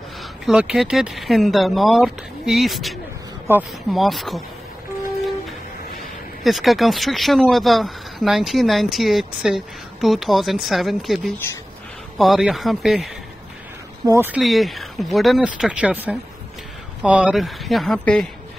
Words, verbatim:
located in the northeast of Moscow. इसका construction हुआ था नाइनटीन नाइंटी एट से टू थाउजेंड सेवन के बीच और यहाँ पे मोस्टली ये वुडन स्ट्रक्चर्स हैं और यहाँ पे